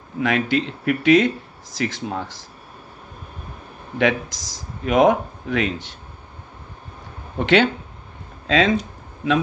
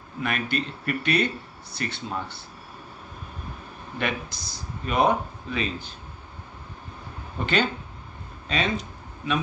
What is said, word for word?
ninety, fifty-six marks. That's your range. Okay, and number